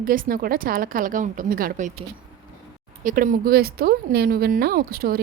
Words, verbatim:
ముగ్గు వేసినా కూడా చాలా కళగా ఉంటుంది గడప అయితే. ఇక్కడ ముగ్గు వేస్తూ నేను విన్న ఒక స్టోరీ